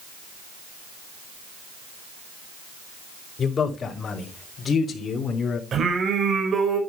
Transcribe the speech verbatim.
You've both got money due to you when you're a